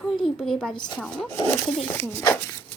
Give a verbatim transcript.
Olhem por aí para o chão. Eu acredito.